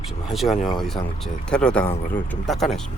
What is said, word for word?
지금 한 시간여 이상 이제 테러 당한 거를 좀 닦아냈습니다.